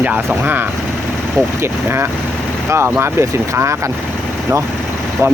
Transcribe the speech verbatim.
ยาสองห้าหกเจ็ดนะฮะก็มาอัปเดตสินค้ากันเนาะ